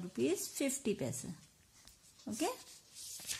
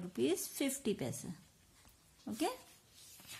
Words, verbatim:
rupees fifty paisa. Okay.